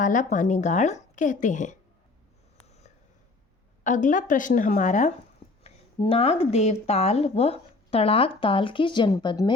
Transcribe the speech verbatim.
काला पानी गाड़ कहते हैं। अगला प्रश्न हमारा, नागदेव ताल व तड़ाक ताल किस जनपद में